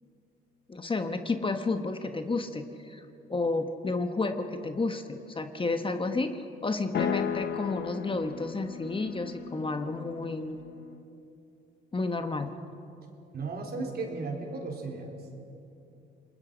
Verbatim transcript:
no sé, un equipo de fútbol que te guste o de un juego que te guste. O sea, ¿quieres algo así? O simplemente como unos globitos sencillos y como algo muy, muy normal. No, ¿sabes qué? Mira, tengo dos ideas.